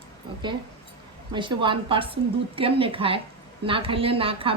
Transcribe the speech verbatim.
ওকে মাইশো one percent দুধ কেমনে খায়, না খাইলে না খা